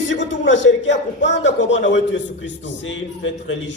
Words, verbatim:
Sisi tunasherehekea kupanda kwa Bwana wetu Yesu Kristo. C'est une fête religieuse.